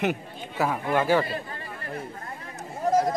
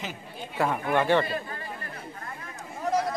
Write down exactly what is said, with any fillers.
कहाँ वो आगे बैठे।